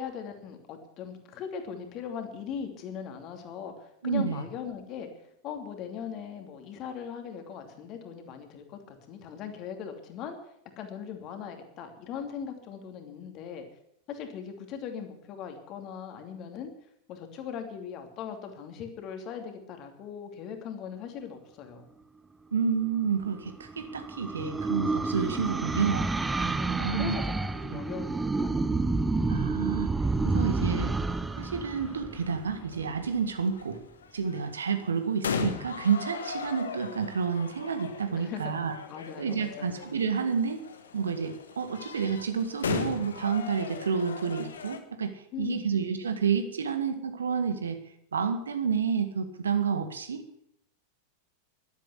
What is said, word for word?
해야 되는 어 좀 크게 돈이 필요한 일이 있지는 않아서 그냥 네. 막연하게 '어 뭐 내년에 뭐 이사를 하게 될 것 같은데 돈이 많이 들 것 같으니 당장 계획은 없지만 약간 돈을 좀 모아 놔야겠다.' 이런 생각 정도는 있는데 사실 되게 구체적인 목표가 있거나 아니면은 뭐 '저축을 하기 위해 어떤 어떤 방식으로 써야 되겠다.'라고 계획한 거는 사실은 없어요. 음 그렇게 크게 딱히 이제 그런 건 없으시군요. 네. 그래서 좀 어려움이 있던 것 같아요. 아 그래서 이제 사실은 또 게다가 이제 아직은 젊고 지금 내가 잘 벌고 있으니까 괜찮지 하는 또 약간 그런 생각이 있다 보니까 맞아요, 이제 약간 맞아요. 소비를 하는데 뭔가 이제 '어 어차피 내가 지금 써도 뭐 다음 달에 이제 들어오는 돈이 있고 약간 이게 계속 음. 유지가 되겠지.'라는 그런 이제 마음 때문에 더 부담감 없이